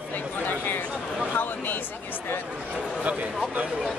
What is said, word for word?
Like for the hair, how amazing is that? Okay.